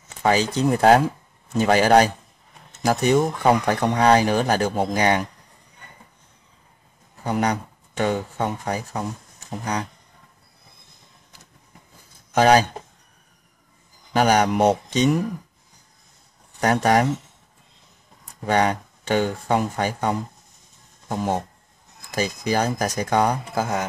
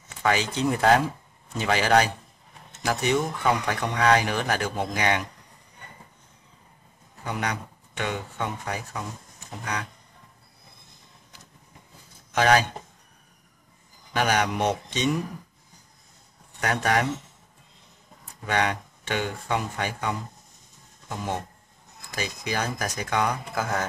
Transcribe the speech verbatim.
phẩy chín mươi tám. Như vậy ở đây nó thiếu không phẩy không hai nữa là được một nghìn không năm trừ không phẩy không không hai. Ở đây nó là một chín tám tám và trừ không phẩy không không một, thì khi đó chúng ta sẽ có có hệ